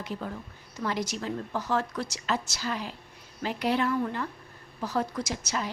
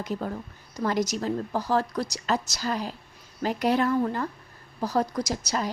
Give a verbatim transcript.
आगे बढ़ो, तुम्हारे जीवन में बहुत कुछ अच्छा है। मैं कह रहा हूँ ना, बहुत कुछ अच्छा है।